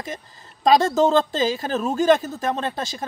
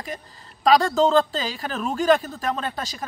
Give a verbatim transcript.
তাদের দৌরাত্মে এখানে রোগীরা কিন্তু তেমন একটা সেখানে